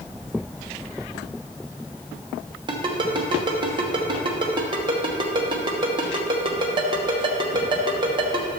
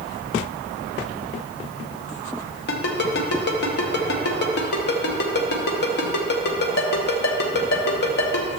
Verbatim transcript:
(no speech)